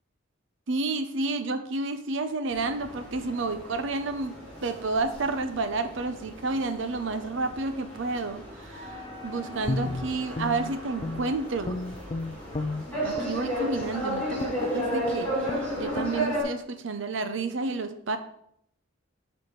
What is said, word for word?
Sí, sí, yo aquí estoy acelerando porque si me voy corriendo me puedo hasta resbalar, pero estoy caminando lo más rápido que puedo. Buscando aquí a ver si te encuentro. Aquí voy caminando, no te preocupes de que yo también estoy escuchando la risa y los patos.